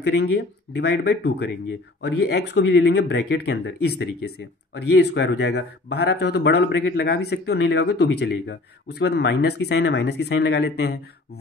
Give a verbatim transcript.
करेंगे, divide by two करेंगे और ये x को भी ले लेंगे ब्रैकेट के अंदर इस तरीके से और ये स्क्वायर हो जाएगा। बाहर आप चाहो तो बड़ा वाला ब्रैकेट लगा भी सकते हो, नहीं लगाओगे तो भी चलेगा। उसके बाद माइनस की साइन है, माइनस की साइन लगा लेते हैं।